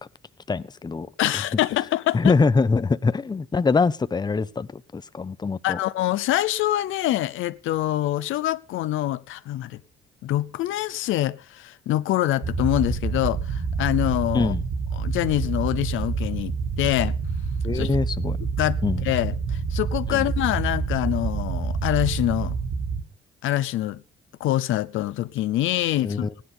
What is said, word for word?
聞きたいんですけど。なんかダンスとかやられてたってことですか、もともあと。の、最初はね、えっと、小学校の多分あれ、ろくねん生の頃だったと思うんですけど、あの、うん。ジャニーズのオーディションを受けに行って、えそしてえー、すごい。受かっうん。て、そこうん。からまあなんかあの、嵐の、嵐のコンサートの時に、そのうん。